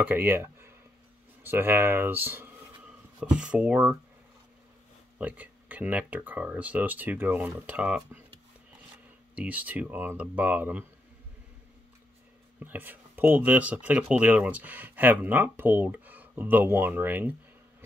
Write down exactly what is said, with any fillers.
Okay, yeah. So it has the four like connector cards. Those two go on the top. These two on the bottom. And I've pulled this. I think I pulled the other ones. Have not pulled the One Ring.